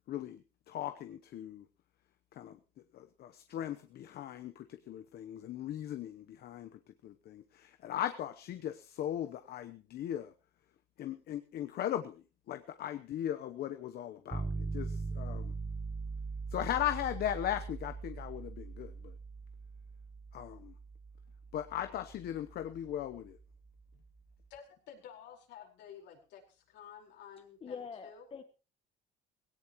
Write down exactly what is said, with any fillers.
really talking to kind of a, a strength behind particular things and reasoning behind particular things. And I thought she just sold the idea in, in, incredibly, like the idea of what it was all about. It just, um, so had I had that last week, I think I would have been good, but, um, but I thought she did incredibly well with it. Doesn't the dolls have the like Dexcom on them yeah, too? They,